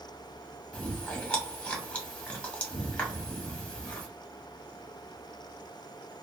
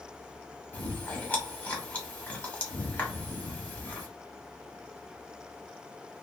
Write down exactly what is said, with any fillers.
(no speech)